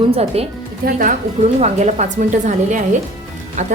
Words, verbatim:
होऊन जाते. इथे आता उकळून वांग्याला पाच मिनिटं झालेले आहेत.